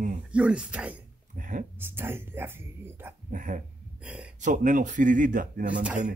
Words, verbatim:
يون ستايل ستايل يا فريدة. So, nenong firirida, di naman dyan eh.